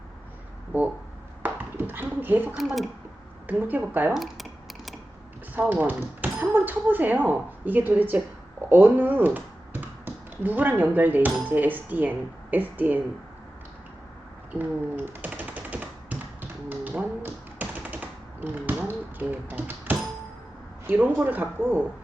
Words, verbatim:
뭐 한번 계속 한번 등록해 볼까요? 서원 한번 쳐보세요. 이게 도대체 어느 누구랑 연결돼 있는지. 에스디엔 에스디엔 우 우원 우원 개발 이런 거를 갖고